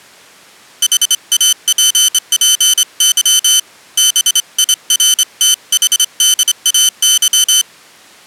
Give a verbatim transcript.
(no speech)